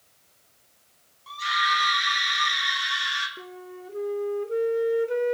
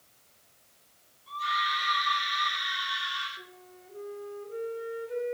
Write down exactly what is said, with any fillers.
(no speech)